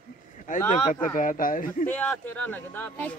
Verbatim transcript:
ਇੱਥੇ ਪੱਤੇ ਟਾਟਾ ਤੇ ਆ ਤੇਰਾ ਲੱਗਦਾ